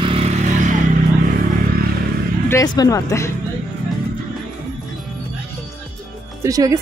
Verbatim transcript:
Dress बनवाते हैं। त्रिशिका के